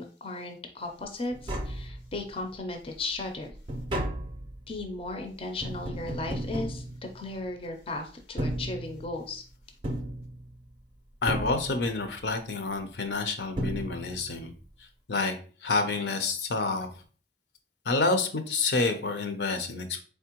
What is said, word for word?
aren't opposites, they complement each other. The more intentional your life is, the clearer your path to achieving goals. I've also been reflecting on financial minimalism, like having less stuff allows me to save or invest in experiences